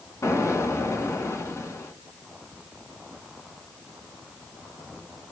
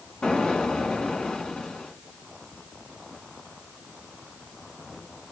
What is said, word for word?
(no speech)